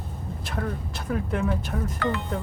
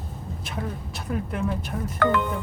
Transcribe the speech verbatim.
차를 차들 때문에 차를 세울 때